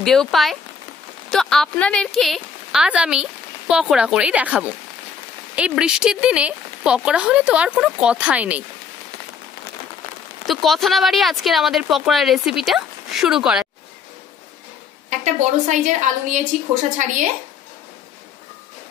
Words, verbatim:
খিদেও পায়। তো আপনাদেরকে আজ আমি পকোড়া করেই দেখাবো। এই বৃষ্টির দিনে পকোড়া হলে তো আর কোনো কথাই নেই। তো কথা না বাড়িয়ে আজকের আমাদের পকোড়ার রেসিপিটা শুরু করা। একটা বড় সাইজের আলু নিয়েছি খোসা ছাড়িয়ে,